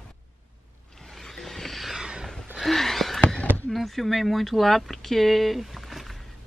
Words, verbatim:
Não filmei muito lá porque